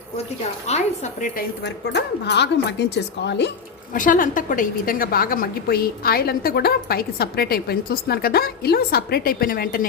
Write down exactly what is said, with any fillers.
కొద్దిగా oil separate అయినంత వరకు కూడా బాగా మగ్గించేసుకోవాలి. మసాలా అంతా కూడా ఈ విధంగా బాగా మగ్గిపోయి ఆయిల్ అంతా కూడా పైకి సపరేట్ అయిపోయింది. చూస్తున్నారు కదా, ఇలా సపరేట్ అయిపోయిన వెంటనే